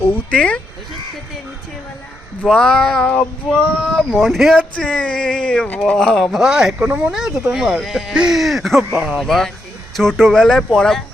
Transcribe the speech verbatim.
ওতে বাবা মনে আছে, বাবা এখনো মনে আছে তোমার? বাবা ছোটবেলায় পড়া